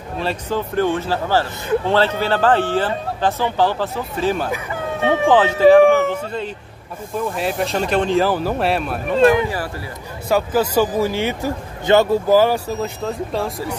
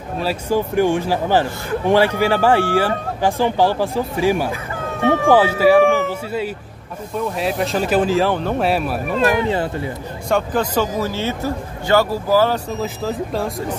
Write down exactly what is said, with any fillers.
O moleque sofreu hoje, na... mano, o moleque veio na Bahia pra São Paulo pra sofrer, mano. Como pode, tá ligado, mano? Vocês aí acompanham o rap achando que é união, não é, mano, não é união, tá ligado? Só porque eu sou bonito, jogo bola, sou gostoso e danço.